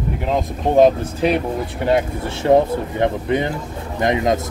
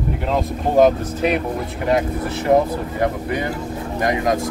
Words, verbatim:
You can also pull out this table, which can act as a shelf, so if you have a bin, now you're not